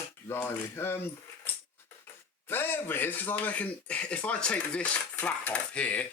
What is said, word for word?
Blimey. Um, there is, because I reckon if I take this flap off here,